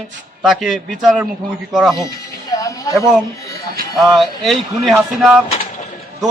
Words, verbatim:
তাকে বিচারের মুখোমুখি করা হোক এবং এই খুনি হাসিনা